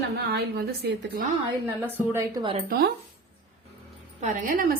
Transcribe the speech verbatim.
நம்ம ஆயில் வந்து சேர்த்துக்கலாம். ஆயில் நல்லா சூடாயிட்டு வரட்டும். பாருங்க, நம்ம